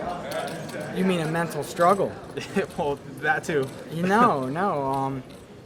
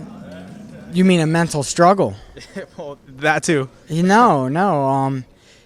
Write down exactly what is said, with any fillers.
You mean a mental struggle? Well, that too. You know, no. Um,